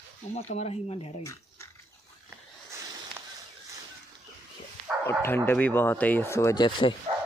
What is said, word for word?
अम्मा कमरा हिमान ढेर और ठंड भी बहुत है इस वजह से।